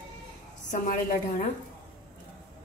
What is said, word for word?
સમારેલા ધાણા,